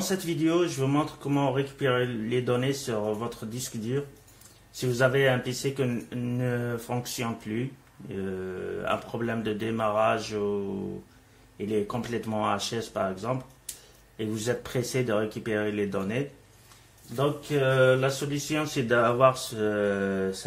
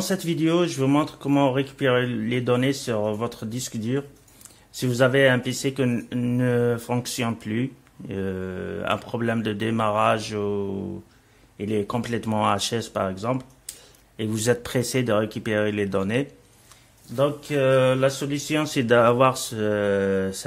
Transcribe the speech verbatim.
Dans cette vidéo, je vous montre comment récupérer les données sur votre disque dur. Si vous avez un P C qui ne fonctionne plus, euh, un problème de démarrage ou il est complètement H S par exemple, et vous êtes pressé de récupérer les données. Donc euh, la solution c'est d'avoir ce,